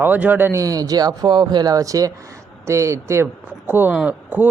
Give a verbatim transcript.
વાવાઝોડાની જે અફવાઓ ફેલાવે છે તે તે ખૂબ